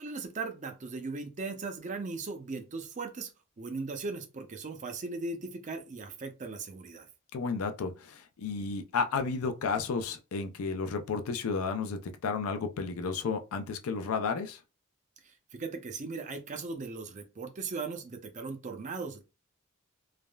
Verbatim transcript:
Suelen aceptar datos de lluvia intensas, granizo, vientos fuertes o inundaciones porque son fáciles de identificar y afectan la seguridad. Qué buen dato. ¿Y ha habido casos en que los reportes ciudadanos detectaron algo peligroso antes que los radares? Fíjate que sí, mira, hay casos donde los reportes ciudadanos detectaron tornados,